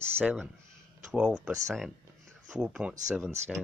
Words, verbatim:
seven, twelve percent, four point seven standard.